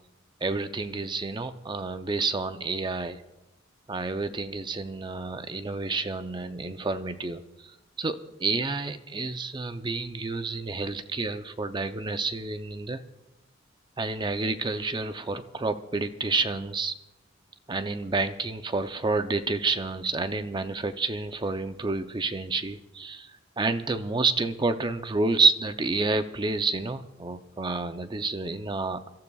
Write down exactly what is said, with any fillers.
everything is you know uh, based on A I. Uh, everything is in uh, innovation and informative. So A I is uh, being used in healthcare for diagnosis in, in the and in agriculture for crop predictions and in banking for fraud detections and in manufacturing for improve efficiency. And the most important roles that A I plays, you know, of, uh, that is uh, in uh,